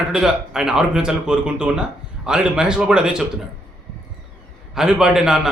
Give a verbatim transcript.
అన్నట్టుగా ఆయన ఆరోగ్యించాలని కోరుకుంటూ ఉన్నా. ఆల్రెడీ మహేష్ బాబు కూడా అదే చెప్తున్నాడు. హ్యాపీ బర్త్డే నాన్న